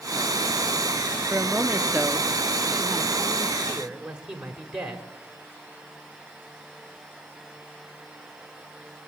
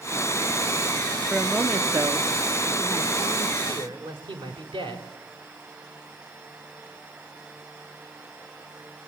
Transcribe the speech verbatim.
For a moment, though, he had almost fear lest he might be dead.